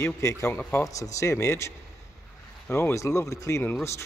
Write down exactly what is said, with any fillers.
U K counterparts of the same age, and always lovely, clean and rust